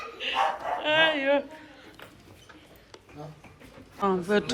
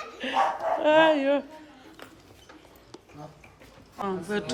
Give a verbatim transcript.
Ayo. Ah, wird